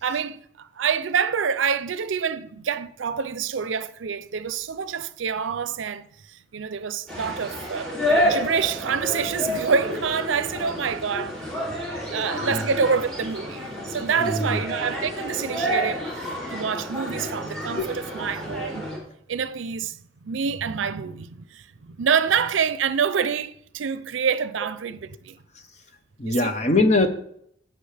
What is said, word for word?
I mean, I remember I didn't even get properly the story of Create. There was so much of chaos, and you know there was a lot of uh, you know gibberish conversations going on. I said, "Oh my god, uh, let's get over with the movie." So that is why you know I've taken this initiative to watch movies from the comfort of my home, in a peace, me and my movie. No, nothing and nobody to create a boundary in between. You Yeah, see? I mean, uh,